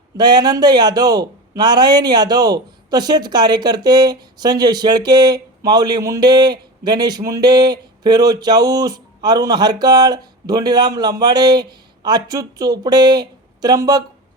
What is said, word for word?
दयानंद यादव, नारायण यादव तसेच कार्यकर्ते संजय शेळके, माऊली मुंडे, गणेश मुंडे, फेरोज चाऊस, अरुण हरकाळ, धोंडीराम लंबाडे, अच्युत चोपडे, त्र्यंबक